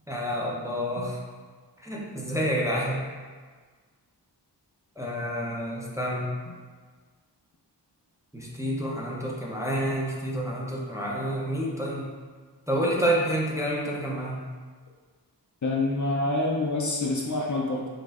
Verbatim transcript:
يا الله. ازاي يا جدعان؟ آه استنى. مش تيتو حنان تركي معاه، مش تيتو حنان تركي معاه، مين طيب؟ طب قول لي طيب، انت كده مين تاني كان معاه؟ كان معاه ممثل اسمه احمد برضه.